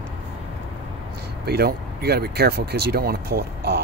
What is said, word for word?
But you don't, you got to be careful because you don't want to pull it off.